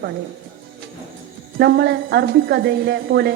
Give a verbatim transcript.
പണിയും. നമ്മളെ അറബിക്കഥയിലെ പോലെ